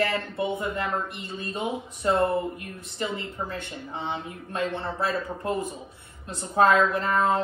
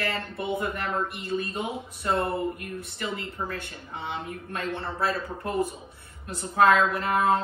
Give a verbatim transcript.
And both of them are illegal, so you still need permission. Um, you might want to write a proposal. Mister McGuire went out